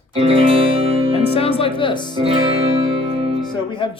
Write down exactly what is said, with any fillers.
and sounds like this. So we have